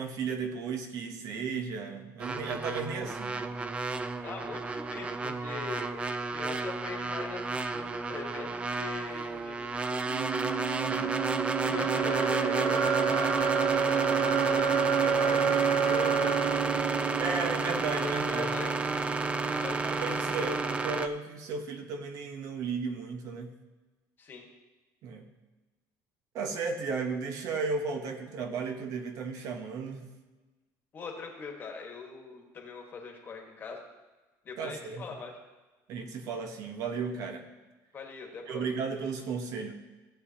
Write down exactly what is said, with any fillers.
uma filha depois que seja, mas nem ela talvez nem assim. Ah, muito difícil, porque seu filho também nem não ligue muito, né? Sim. É. Tá certo, Iago. Deixa eu voltar aqui pro trabalho que o dever tá me chamando. Pô, tranquilo, cara. Eu também vou fazer uns corre aqui em casa. Depois Tá a gente se fala certo. mais. A gente se fala assim. Valeu, cara. Valeu, até a E próxima. obrigado pelos conselhos.